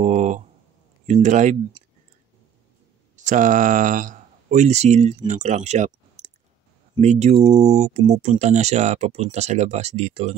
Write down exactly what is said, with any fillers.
o yung drive sa oil seal ng crankshaft. Medyo pumupunta na siya papunta sa labas dito.